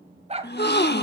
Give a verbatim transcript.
(no speech)